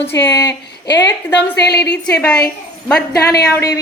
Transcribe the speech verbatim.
છે એકદમ સહેલી રીત છે ભાઈ, બધાને આવડે.